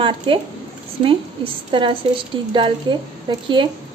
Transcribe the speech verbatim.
मार के इसमें इस तरह से स्टिक डाल के रखिए।